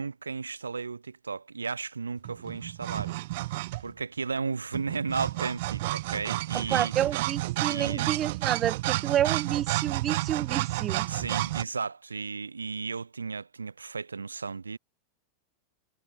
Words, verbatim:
nunca instalei o TikTok e acho que nunca vou instalar, porque aquilo é um veneno autêntico, ok? Opa, é um vício, nem me digas nada, porque aquilo é um vício, vício, vício. Sim, exato, e, e eu tinha, tinha perfeita noção disso.